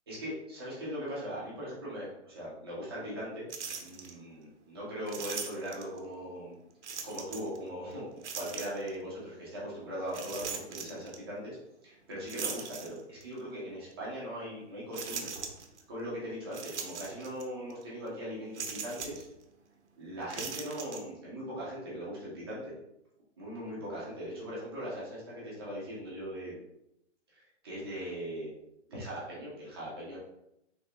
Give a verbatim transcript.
Es que, ¿sabes qué es lo que pasa? A mí, por ejemplo, me o sea, me gusta el picante, mm, no creo poder tolerarlo como como tú o como cualquiera de vosotros que esté acostumbrado a probar otro tipo de salsas picantes, pero sí que me gusta. Pero es que yo creo que en España no hay no hay costumbre. Con lo que te he dicho antes, como casi no hemos tenido aquí alimentos picantes, la gente no hay muy poca gente que le guste el picante. Muy, muy, muy poca gente. De hecho, por ejemplo, la salsa esta que te estaba diciendo yo de que es de de jalapeño, que el jalapeño